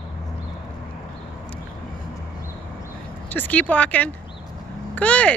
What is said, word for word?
Just keep walking. Good.